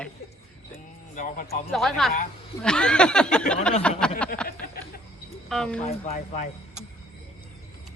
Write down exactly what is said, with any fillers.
รอพัดพร้อมร้อยค่ะไฟไฟไฟ